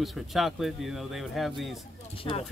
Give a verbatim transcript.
for chocolate, you know, they would have these little